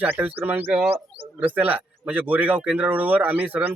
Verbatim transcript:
अठ्ठावीस क्रमांक रस्त्याला म्हणजे गोरेगाव केंद्र रोडवर आम्ही सरण